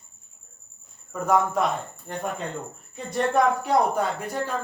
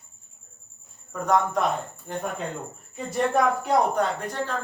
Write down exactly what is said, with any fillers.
प्रधानता है, ऐसा कह लो कि जय का अर्थ क्या होता है, विजय करना